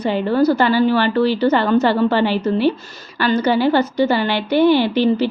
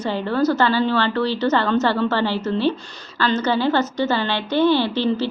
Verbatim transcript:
Side. So తనని అటు ఇటు సగం సగం పని అవుతుంది. అందుకనే ఫస్ట్ తననైతే తినిపి